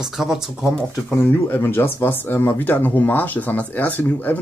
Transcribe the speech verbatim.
das Cover zu kommen auf den, von den New Avengers, was äh, mal wieder eine Hommage ist an das erste New Avengers.